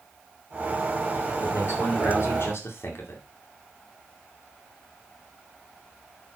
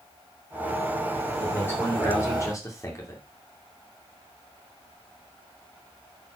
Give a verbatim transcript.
It makes one drowsy just to think of it.